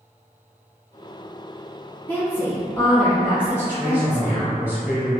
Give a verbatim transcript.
Fancy, bother about such treasures now.